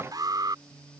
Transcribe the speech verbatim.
(no speech)